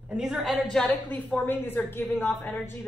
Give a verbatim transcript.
And these are energetically forming. These are giving off energy.